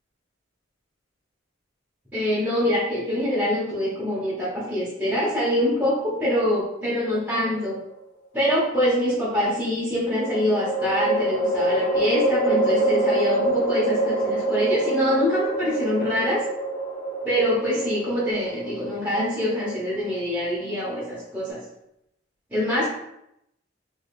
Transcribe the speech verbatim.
Eh, no, mira que yo en general no tuve como mi etapa fiestera, salí un poco, pero, pero no tanto. Pero pues mis papás sí siempre han salido bastante, les gustaba la fiesta, pues entonces he sabido un poco de esas canciones por ellos. Y no, nunca me parecieron raras, pero pues sí, como te digo, nunca han sido canciones de mi día a día o esas cosas. Es más,